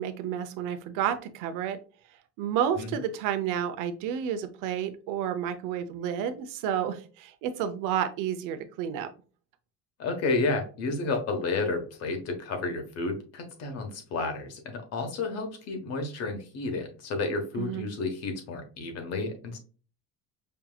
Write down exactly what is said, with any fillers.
make a mess when I forgot to cover it. Most of Mhm. the time now, I do use a plate or microwave lid, so it's a lot easier to clean up. Okay, yeah. Using a a lid or plate to cover your food cuts down on splatters and it also helps keep moisture and heat in so that your food Mhm. usually heats more evenly. And